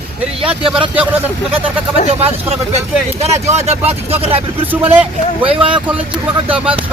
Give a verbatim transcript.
Riyad dia barat dia kalau terkata terkata kapan dia masuk sekolah berbeda. Karena dia ada batik dia kerja bersumale. Wai wai kalau cukup kan dia masuk.